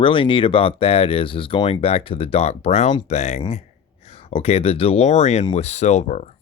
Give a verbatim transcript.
really neat about that is, is going back to the Doc Brown thing. Okay, the DeLorean was silver.